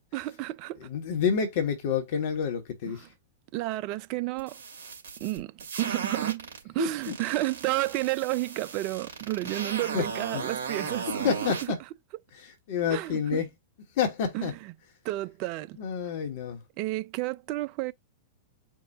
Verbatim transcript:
Dime que me equivoqué en algo de lo que te dije. La verdad es que no. Todo tiene lógica, pero, pero yo no logro encajar las piezas. Me imaginé. Total. Ay, no. Eh, ¿qué otro juego